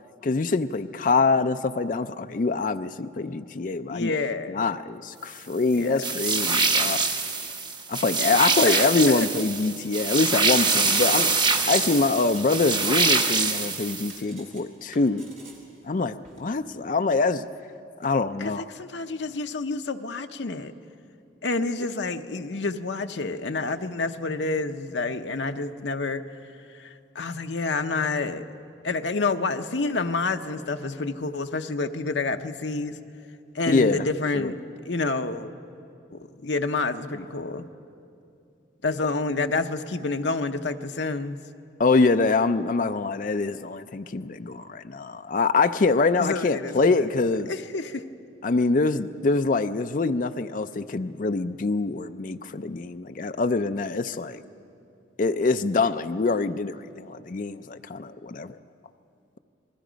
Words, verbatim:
Because you said you played C O D and stuff like that. I'm like, okay, you obviously played G T A, but yeah, nah, it's crazy. That's crazy, bro. I feel like I feel like everyone played G T A at least at one point. But I'm, actually, my uh, brother's roommate never played G T A before too. I'm like, what? I'm like, that's I don't know. Cause like sometimes you just you're so used to watching it, and it's just like you just watch it, and I, I think that's what it is. Like, and I just never. I was like, yeah, I'm not. And you know what? Seeing the mods and stuff is pretty cool, especially with people that got P Cs and yeah, the different, you know, yeah, the mods is pretty cool. That's the only that that's what's keeping it going, just like The Sims. Oh yeah, that, I'm I'm not gonna lie, that is the only thing keeping it going right now. I, I can't right now. I can't play it because I mean, there's there's like there's really nothing else they could really do or make for the game. Like other than that, it's like it, it's done. Like we already did everything. Like the game's like kind of whatever.